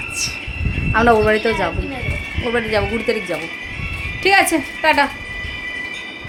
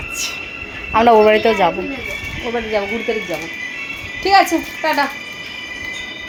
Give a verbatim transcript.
আমরা ওর বাড়িতেও যাবো, ওর বাড়িতে যাবো, কুড়ি তারিখ যাবো। ঠিক আছে, টাটা।